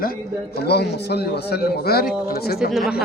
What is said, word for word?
اللهم صل وسلم وبارك على سيدنا محمد.